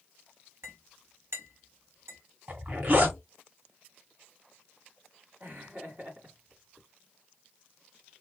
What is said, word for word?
(no speech)